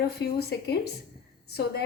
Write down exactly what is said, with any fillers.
a few seconds so that